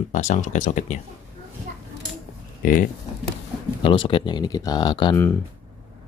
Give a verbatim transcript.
pasang soket-soketnya. Oke, lalu soketnya ini kita akan